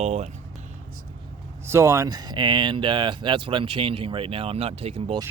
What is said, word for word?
and so on, and uh, that's what I'm changing right now. I'm not taking bullshit